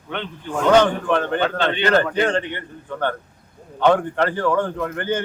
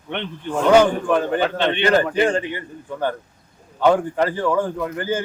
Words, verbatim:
உலகம் சுற்றி சொன்னாரு. அவருக்கு கடைசியில் உலகம் சுற்றி வெளியே